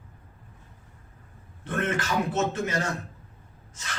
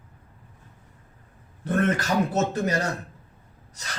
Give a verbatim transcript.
눈을 감고 뜨면은